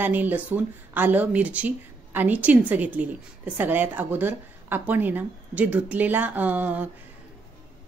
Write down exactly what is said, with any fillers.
आणि लसूण, आलं, मिरची आणि चिंच घेतलेली. तर सगळ्यात अगोदर आपण हे ना जे धुतलेला